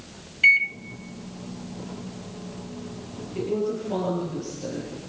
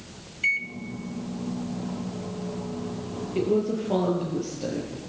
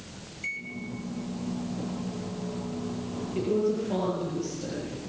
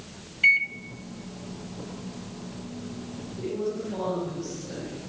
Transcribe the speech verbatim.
It was a father's day.